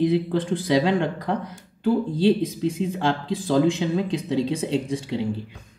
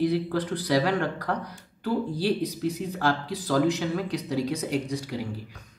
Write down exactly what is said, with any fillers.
Is equal to seven रखा तो ये स्पीसीज आपकी सॉल्यूशन में किस तरीके से एग्जिस्ट करेंगी।